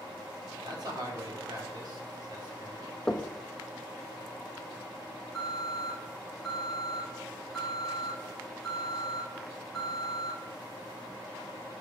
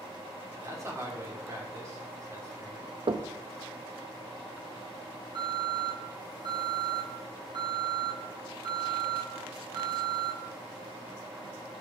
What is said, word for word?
That's a hard way to practice.